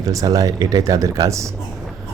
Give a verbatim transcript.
চালায়, এটাই তাদের কাজ।